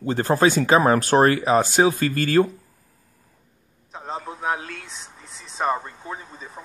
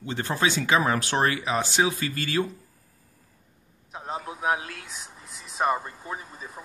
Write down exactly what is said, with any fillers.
with the front-facing camera, I'm sorry, uh, selfie video. Last but not least, this is uh, recorded with the front